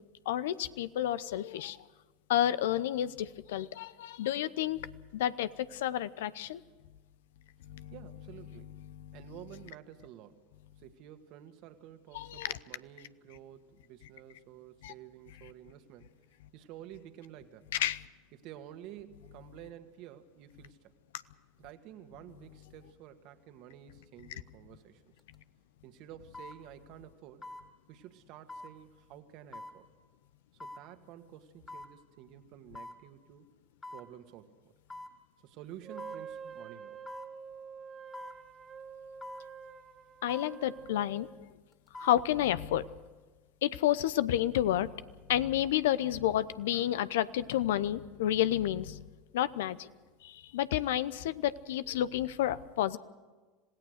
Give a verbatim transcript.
Or rich people are selfish, or earning is difficult. Do you think that affects our attraction? Yeah, absolutely. Environment matters a lot. So if your friend circle talks about money, growth, business, or savings or investment, you slowly become like that. If they only complain and fear, you feel stuck. So I think one big step for attracting money is changing conversations. Instead of saying I can't afford, we should start saying how can I afford? So that one question changes thinking from negative to problem solving mode. So solution brings money now. I like that line. How can I afford? It forces the brain to work, and maybe that is what being attracted to money really means. Not magic, but a mindset that keeps looking for positive.